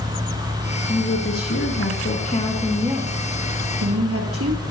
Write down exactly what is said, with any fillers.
And with the shoes, not sure if counting yet. Then we have two